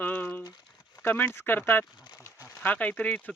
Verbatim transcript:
comments करतात, हा काहीतरी